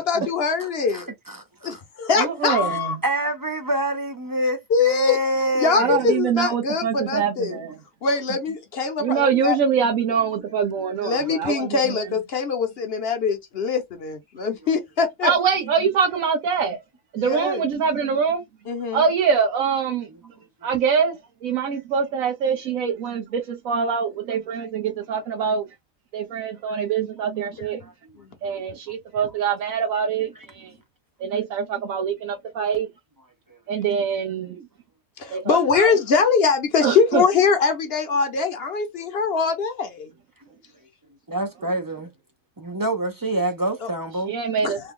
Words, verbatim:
I thought you heard it. Everybody missed it. Y'all don't even know what the fuck is happening. Wait, let me, Kayla. You know, usually I be knowing what the fuck going on. Let me ping Kayla, because Kayla was sitting in that bitch listening. Let me. Oh, wait. Oh, you talking about that? The yeah. room? What just happened in the room? Mm-hmm. Oh, yeah. Um, I guess Imani's supposed to have said she hate when bitches fall out with their friends and get to talking about their friends throwing their business out there and shit. And she's supposed to got mad about it. And then they started talking about leaking up the fight. And then... But where's Jelly at? Because she's on here every day, all day. I ain't seen her all day. That's crazy. You know where she at, Ghost Town, boo. She ain't made a